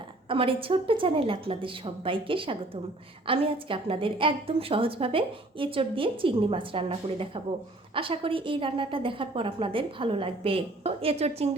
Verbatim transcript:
আমার এই ছোট্ট চ্যানেলে আপনাদের সবাইকে স্বাগতম। আমি আজকে আপনাদের একদম সহজভাবে এঁচড় দিয়ে চিংড়ি মাছ রান্না করে দেখাবো। আশা করি এই রান্নাটা দেখার পর আপনাদের ভালো লাগবে। তো এঁচড় চিংড়ি